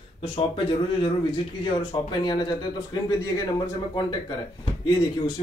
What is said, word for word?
तो शॉप पे जरूर जरूर विजिट कीजिए, और शॉप पे नहीं आना चाहते हो तो स्क्रीन पे दिए गए नंबर से हमें कांटेक्ट करें। ये देखिए उसमें